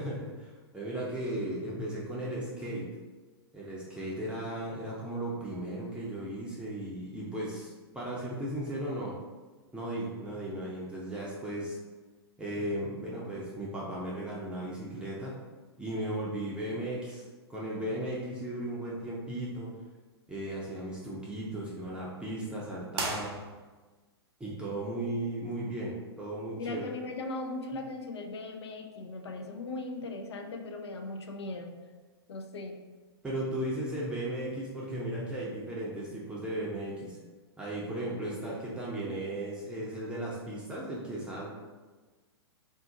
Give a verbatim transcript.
Pues mira que empecé con el skate. El skate era, era como lo primero que yo hice y, y pues para serte sincero no, no di, no di, no di. Entonces ya después, eh, bueno, pues mi papá me regaló una bicicleta y me volví B M X. Con el B M X sí duré un buen tiempito, eh, hacía mis truquitos, iba a la pista, saltaba y todo muy, muy bien, todo muy Mira que a mí me ha chévere. llamado mucho la atención el B M X, me parece muy interesante, pero me da mucho miedo. No sé. Pero tú dices el B M X porque mira que hay diferentes tipos de B M X. Ahí, por ejemplo, está el que también es, es el de las pistas, el que es